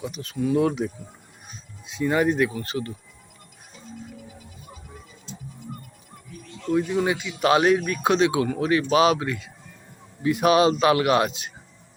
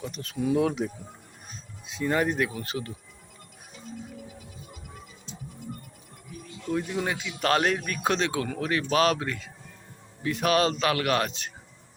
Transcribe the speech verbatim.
কত সুন্দর দেখুন, সিনারি দেখুন শুধু। ওই দেখুন একটি তালের বৃক্ষ দেখুন, ওরে বাপরে বিশাল তাল গাছ।